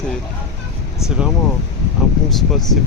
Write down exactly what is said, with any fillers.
C'est vraiment un bon spot.